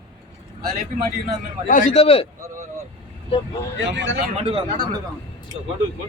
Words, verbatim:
அதுல எப்படி மாட்டிக்கணும் அது மாதிரி மாட்டி. சித்தப்பு மண்டு மண்டு